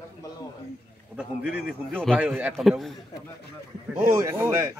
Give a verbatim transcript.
ওটা হুন্দি নি হুন্দি হতা হয় একটা দেবো ও একটা